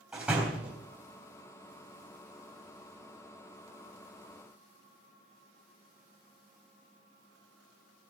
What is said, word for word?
(no speech)